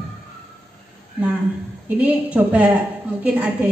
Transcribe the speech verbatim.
Nah, ini coba mungkin ada